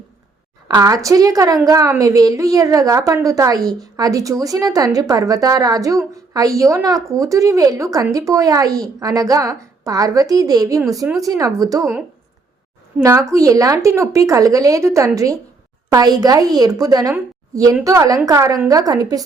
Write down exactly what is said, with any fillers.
ఆశ్చర్యకరంగా ఆమె వేళ్ళు ఎర్రగా పండుతాయి. అది చూసిన తండ్రి పర్వతారాజు, అయ్యో నా కూతురి వేళ్ళు కందిపోయాయి అనగా పార్వతీదేవి ముసిముసి నవ్వుతూ, నాకు ఎలాంటి నొప్పి కలగలేదు తండ్రి, పైగా ఈ ఎరుపుదనం ఎంతో అలంకారంగా కనిపిస్తుంది